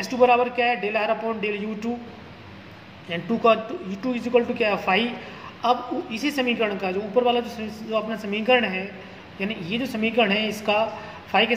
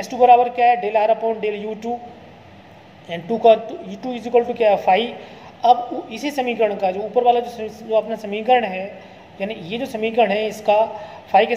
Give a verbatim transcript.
S to बराबर क्या है, del are upon del you to, and to का you two is equal to क्या है फाइव। अब इसी समीकरण का जो ऊपर वाला जो जो अपना समीकरण है, यानी ये जो समीकरण है इसका फाइव के